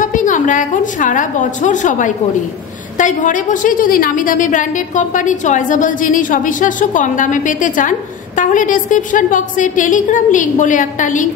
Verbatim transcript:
shopping আমরা এখন সারা বছর সবাই করি, তাই ঘরে বসেই যদি নামি দামি ব্র্যান্ডেড কোম্পানি চয়েসেবল জিনিস অবিশ্বাস্য কম দামে পেতে চান তাহলে ডেসক্রিপশন বক্সে টেলিগ্রাম লিঙ্ক বলে একটা লিঙ্ক